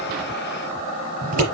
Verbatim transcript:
(no speech)